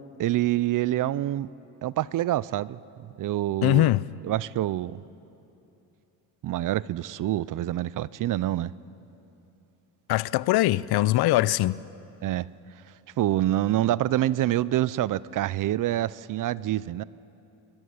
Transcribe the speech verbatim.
ele, ele é um é um parque legal, sabe? Eu, uhum. eu acho que é o maior aqui do Sul, talvez da América Latina, não, né? Acho que tá por aí, é um dos maiores, sim. É, tipo, não, não dá pra também dizer, meu Deus do céu, Beto Carreiro é assim a Disney, né?